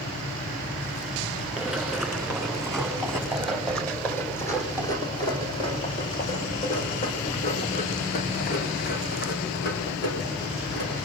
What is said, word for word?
(no speech)